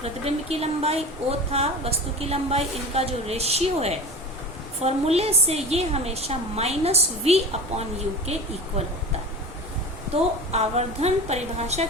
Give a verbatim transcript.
प्रतिबिंब की लंबाई ओ था, वस्तु की लंबाई, इनका जो रेशियो है फॉर्मूले से ये हमेशा माइनस वी अपॉन यू के इक्वल होता है। तो आवर्धन परिभाषा